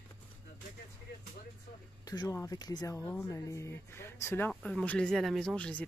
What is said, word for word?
Toujours avec les arômes, les... ceux-là, euh, moi je les ai à la maison, je les ai